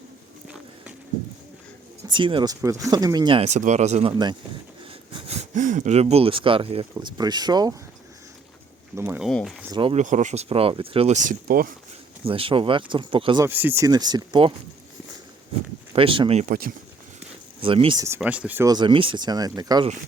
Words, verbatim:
Ціни розпитували, вони міняються два рази на день. Вже були скарги, я колись прийшов. Думаю, о, зроблю хорошу справу. Відкрилось сільпо, зайшов Вектор, показав всі ціни в сільпо. Пише мені потім за місяць, бачите, всього за місяць, я навіть не кажу,